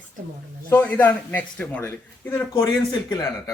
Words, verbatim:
So ഇതാണ് next model. ഇതൊരു Korean സിൽക്കിലാണ് കേട്ടോ.